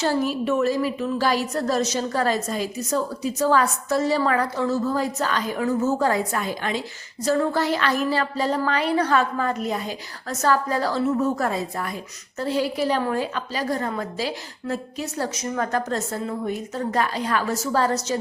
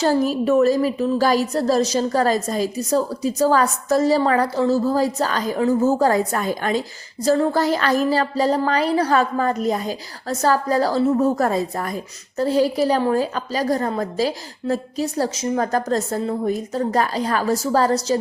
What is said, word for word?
क्षणी डोळे मिटून गाईचं दर्शन करायचं आहे, तिचं तिचं वात्सल्य मनात अनुभवायचं आहे, अनुभव करायचा आहे आणि जणू काही आईने आपल्याला मायेनं हाक मारली आहे असं आपल्याला अनुभव करायचा आहे. तर हे केल्यामुळे आपल्या घरामध्ये नक्कीच लक्ष्मी माता प्रसन्न होईल. तर गा ह्या वसुबारसच्या